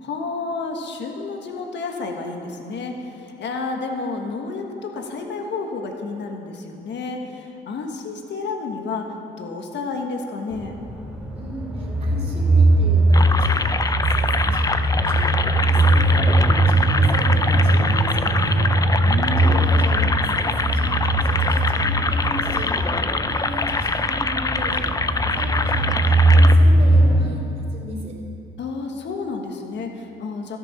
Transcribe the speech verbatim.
はあ、旬の地元野菜がいいんですね。いやーでも農薬とか栽培方法が気になるんですよね。安心して選ぶにはどうしたらいいんですかね。うん、安心でということですが、生産者や農場の宣伝や地域イベントが重要ですよね。うーん、農場や生産者の直接出張もできますし、旅行や自治体のホームページ、生活者の方にも宣伝も役立つんです。ああ、そうなんですね。あーじゃあ